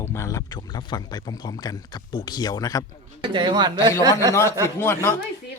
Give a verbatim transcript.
มารับชมรับฟังไปพร้อมๆกันกับปู่เขียวนะครับใจหวานด้วยร้อนเนาะสิบงวดเนาะ